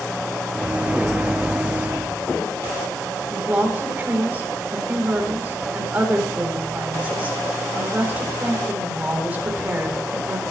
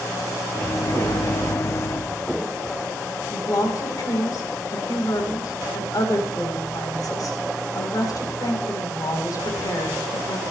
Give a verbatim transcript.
With lots of trees, a few birds, and other fleeting plants, a rustic Thanksgiving hall was prepared